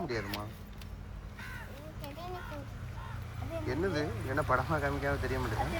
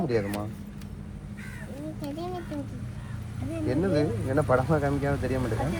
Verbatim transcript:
முடியாதுமா. என்னது என்ன படமா காமிக்காம தெரிய மாட்டேங்க.